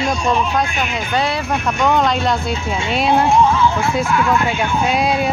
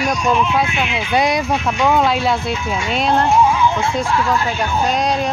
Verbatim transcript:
Meu povo, faz sua reserva, tá bom? Lá em Ilha Azeitianina, vocês que vão pegar férias.